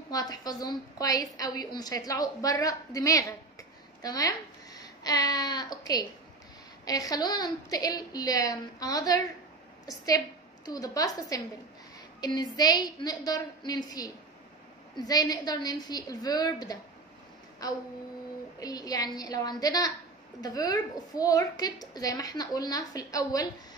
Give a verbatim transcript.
وهتحفظهم كويس قوي ومش هيطلعوا بره دماغك. تمام؟ آه، اوكي. آه، خلونا ننتقل ل another step to the past simple، ان ازاي نقدر ننفيه، ازاي نقدر ننفي الفيرب ده، او يعني لو عندنا the verb of worked زي ما احنا قلنا في الاول